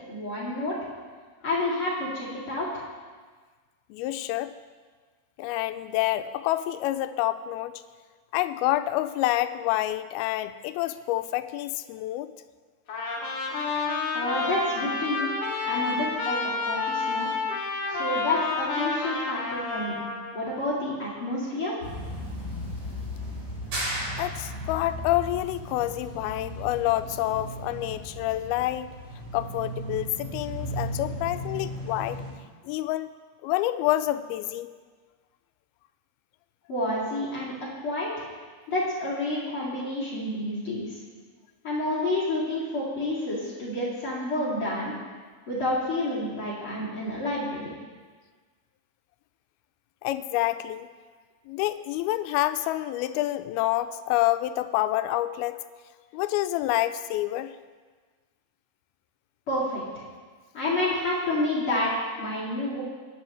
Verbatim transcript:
One note? I will have to check it out. You should. And their coffee is a top notch. I got a flat white and it was perfectly smooth. Uh, that's good to know. I'm a bit of a coffee snob, so that's a comfort factor for me. What about the atmosphere? It's got a really cozy vibe, a lots of a natural light, comfortable sittings, and surprisingly quiet, even when it was a busy. Quasi and a quiet? That's a rare combination these days. I'm always looking for places to get some work done without feeling like I'm in a library. Exactly. They even have some little knocks uh, with a power outlets, which is a lifesaver. Perfect. I might have to make that my new